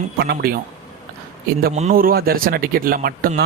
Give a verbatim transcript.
பண்ண முடியும். இந்த முந்நூறுரூவா தரிசன டிக்கெட்டில் மட்டும்தான்